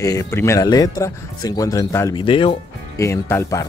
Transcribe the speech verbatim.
eh, primera letra se encuentra en tal video, en tal parte.